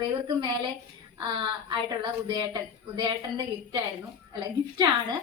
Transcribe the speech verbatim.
ഇവർക്ക് മേലെ ആയിട്ടുള്ള ഉദയേട്ടൻ ഉദയേട്ടന്റെ ഗിഫ്റ്റ് ആയിരുന്നു, അല്ല ഗിഫ്റ്റ് ആണ്.